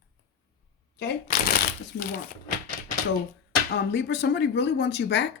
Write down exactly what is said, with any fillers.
Okay, let's move on. So um, Libra, somebody really wants you back.